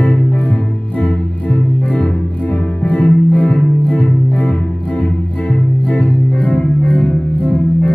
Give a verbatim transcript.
(no speech)